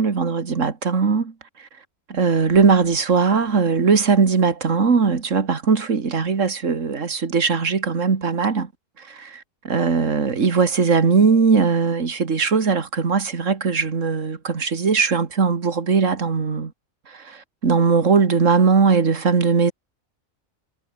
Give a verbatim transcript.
Le vendredi matin, heu, le mardi soir, heu, le samedi matin, heu, tu vois? Par contre, oui, il arrive à se à se décharger quand même pas mal. Heu, il voit ses amis, heu, il fait des choses alors que moi, c'est vrai que je me comme je te disais, je suis un peu embourbée là dans mon dans mon rôle de maman et de femme de maison.